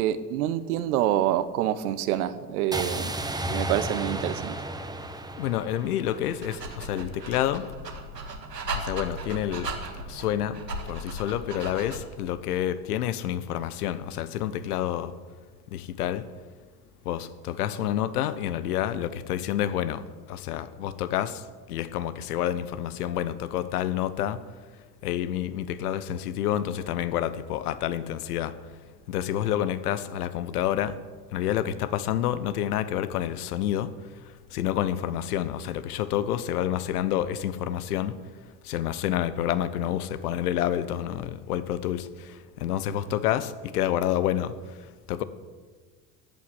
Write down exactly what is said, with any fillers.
Eh, no entiendo cómo funciona, eh, me parece muy interesante. Bueno, el MIDI lo que es, es, o sea, el teclado, o sea, bueno, tiene el, suena por sí solo, pero a la vez lo que tiene es una información. O sea, al ser un teclado digital, vos tocas una nota y en realidad lo que está diciendo es, bueno, o sea, vos tocas y es como que se guarda información, bueno, tocó tal nota y mi, mi teclado es sensitivo, entonces también guarda tipo a tal intensidad. Entonces si vos lo conectás a la computadora, en realidad lo que está pasando no tiene nada que ver con el sonido, sino con la información. O sea, lo que yo toco se va almacenando esa información, se almacena en el programa que uno use, ponerle el Ableton o el, o el Pro Tools. Entonces vos tocas y queda guardado, bueno, tocó